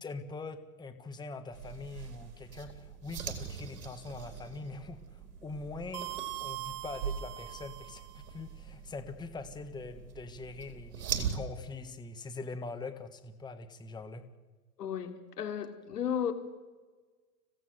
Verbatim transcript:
tu n'aimes pas un cousin dans ta famille ou quelqu'un, oui, ça peut créer des tensions dans la famille, mais au, au moins, on ne vit pas avec la personne. C'est un peu plus facile de, de gérer les, les conflits, ces, ces éléments-là, quand tu ne vis pas avec ces gens-là. Oui. Euh, nous,